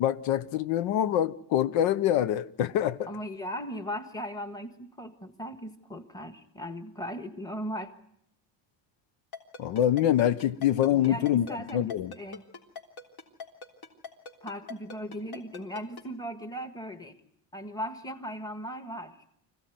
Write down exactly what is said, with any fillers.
Bak çaktırmıyorum ama bak korkarım yani. Ama yer mi? Vahşi hayvandan kim korkmaz? Herkes korkar. Yani bu gayet normal. Vallahi bilmiyorum erkekliği falan Yani unuturum ben. istersen biz Tabii. e, farklı bir bölgelere gidelim. Yani bizim bölgeler böyle. Hani vahşi hayvanlar var.